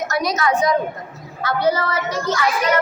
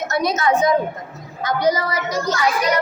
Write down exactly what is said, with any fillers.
अनेक आजार होतात. आपल्याला वाटते की आजकाल